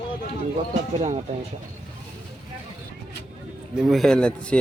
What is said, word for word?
Ini gua tak pernah ngatain. Ini melihat sih.